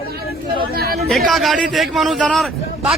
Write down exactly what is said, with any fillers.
एका गाडीत एक माणूस जाणार.